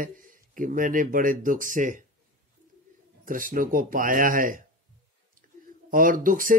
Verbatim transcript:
कि मैंने बड़े दुख से कृष्ण को पाया है और दुख से